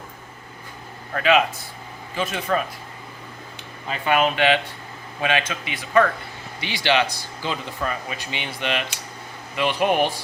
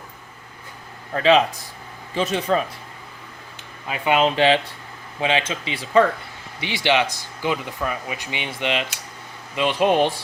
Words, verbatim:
our dots go to the front. I found that when I took these apart, these dots go to the front, which means that those holes